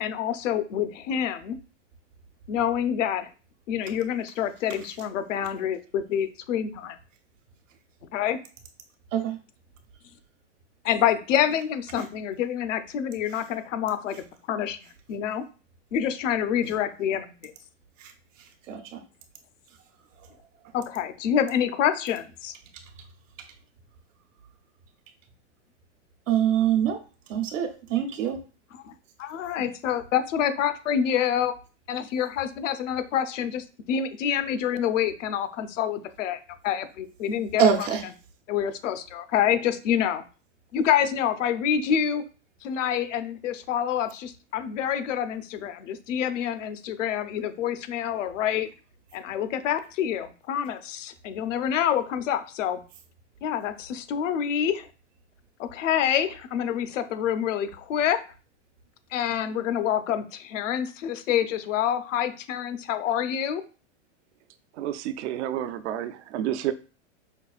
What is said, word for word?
and also with him, knowing that, you know, you're going to start setting stronger boundaries with the screen time. Okay? Okay. And by giving him something or giving him an activity, you're not going to come off like it's a punishment, you know? You're just trying to redirect the energies. Gotcha. Okay. Do you have any questions? Um, no, that's it. Thank you. All right. So that's what I got for you. And if your husband has another question, just D M me during the week and I'll consult with the Fae, okay? If we, we didn't get a okay. function that we were supposed to, okay? Just, you know. You guys know, if I read you tonight and there's follow-ups, just, I'm very good on Instagram. Just D M me on Instagram, either voicemail or write, and I will get back to you. Promise. And you'll never know what comes up. So, yeah, that's the story. Okay, I'm going to reset the room really quick. And we're going to welcome Terrence to the stage as well. Hi, Terrence. How are you? Hello, C K. Hello, everybody. I'm just here.